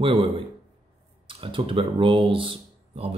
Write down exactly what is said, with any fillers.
Wait, wait, wait. I talked about roles